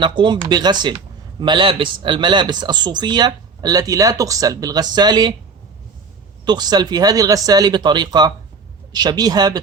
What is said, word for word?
نقوم بغسل ملابس الملابس الصوفية التي لا تغسل بالغسالة، تغسل في هذه الغسالة بطريقة شبيهة